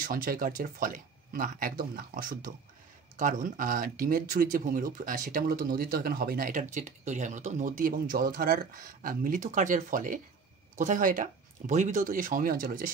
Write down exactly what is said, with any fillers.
সঞ্চয় কার্যের ফলে? না, একদম না, অশুদ্ধ। কারণ ডিমের ঝুড়ির যে ভূমিরূপ সেটা মূলত নদী তো এখানে হবেই না, এটার যে তৈরি হয় মূলত নদী এবং জলধারার মিলিত কার্যের ফলে। কোথায় হয় এটা? বহির্বিধৌত যে সমভূমি অঞ্চল রয়েছে